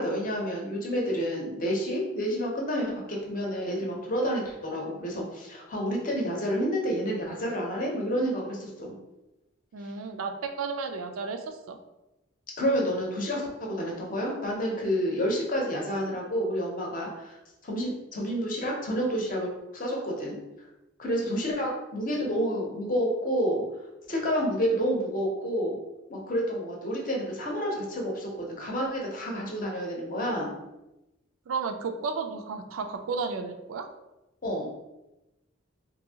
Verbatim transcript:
왜냐하면 요즘 애들은 네 시? 네 시만 끝나면 밖에 보면은 애들이 막 돌아다니더라고. 그래서 아, 우리 때는 야자를 했는데 얘네는 야자를 안 하네? 뭐 이런 생각을 했었어. 음, 나 때까지만 해도 야자를 했었어. 그러면 너는 도시락 싸고 다녔던 거야? 나는 그 열 시까지 야자하느라고 우리 엄마가 점심, 점심 도시락, 저녁 도시락을 싸줬거든. 그래서 도시락 무게도 너무 무거웠고, 책가방 무게도 너무 무거웠고, 막 그랬던 것 같아. 우리 때는 그 사물함 자체가 없었거든. 가방에다 다 가지고 다녀야 되는 거야. 그러면 교과서도 다, 다 갖고 다녀야 되는 거야? 어.